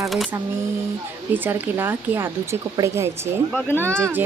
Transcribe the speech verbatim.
यावेळेस आम्ही विचार केला की आदूचे कपडे घ्यायचे, म्हणजे जे